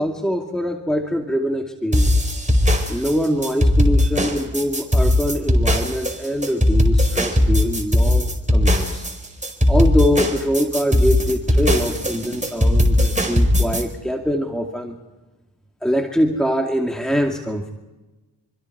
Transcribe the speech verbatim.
also offer a quieter driven experience. Lower noise pollution, improve urban environment and reduce stress during long commutes. Although petrol car give the thrill of engine sound, the quiet cabin of an electric car enhance comfort.